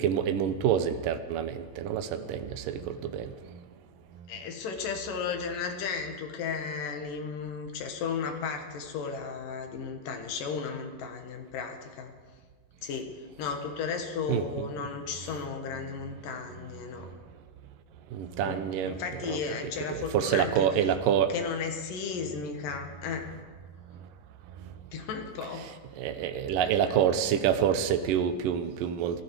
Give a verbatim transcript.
che è montuosa internamente, no? La Sardegna, se ricordo bene. Eh, so- C'è solo il Gennargentu che è lì, mm, c'è solo una parte sola di montagna, c'è una montagna in pratica. Sì, no, tutto il resto no, Mm, non ci sono grandi montagne, no. Montagne, Infatti ho eh, c'è capito, la forse la fortuna co- e la che, co- che non è sismica, eh, che non è poco. e e la, e la Corsica forse più, più, più, mol-